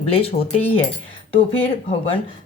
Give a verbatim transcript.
Bless होते ही है। तो फिर भगवान